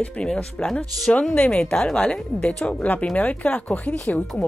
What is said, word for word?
Los primeros planos son de metal, ¿vale? De hecho, la primera vez que las cogí dije, uy, como